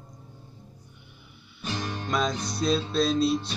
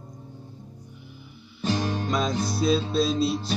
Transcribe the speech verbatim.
My symphony